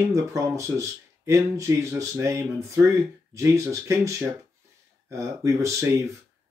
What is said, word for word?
the promises in Jesus' name, and through Jesus' kingship, uh, we receive